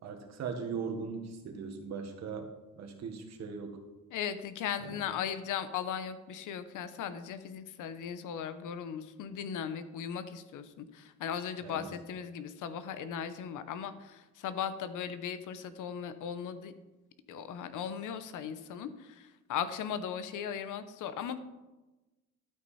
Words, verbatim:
Artık sadece yorgunluk hissediyorsun. Başka başka hiçbir şey yok. Evet, kendine ayıracağım alan yok, bir şey yok. Yani sadece fiziksel, zihinsel olarak yorulmuşsun, dinlenmek, uyumak istiyorsun. Hani az önce Evet. bahsettiğimiz gibi sabaha enerjim var ama sabah da böyle bir fırsat olma, olmadı o- hani olmuyorsa insanın akşama da o şeyi ayırmak zor. Ama